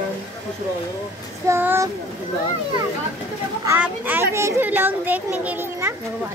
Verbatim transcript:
So, आप ऐसे झूलों देखने के लिए ना